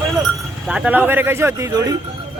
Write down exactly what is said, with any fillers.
दाताला वगैरे कशी होती जोडी?